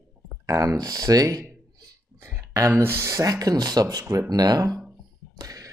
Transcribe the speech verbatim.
and C. And the second subscript now